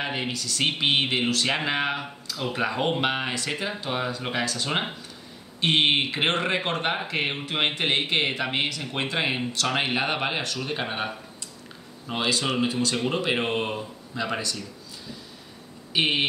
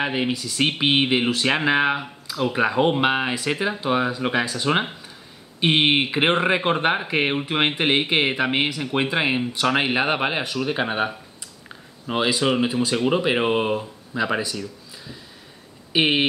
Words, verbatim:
de Mississippi, de Luisiana, Oklahoma, etcétera, todas lo que es esa zona. Y creo recordar que últimamente leí que también se encuentran en zonas aisladas, ¿vale? Al sur de Canadá. No, eso no estoy muy seguro, pero me ha parecido. Y